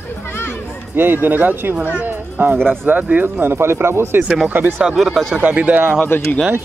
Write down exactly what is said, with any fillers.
E aí, deu negativo, né? É. Ah, graças a Deus, mano. Eu falei pra você, você é mó cabeçadura, tá achando que a vida é uma roda gigante?